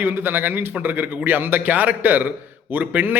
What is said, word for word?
வந்து தன்னை கன்வின்ஸ் பண்றதுக்கு இருக்கக்கூடிய அந்த கேரக்டர் ஒரு பெண்ணை